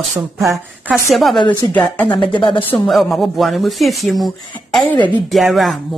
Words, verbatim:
osompa kase ba ba betidwa e na mede ba be som e o maboboa no mo fiefie mu e be biara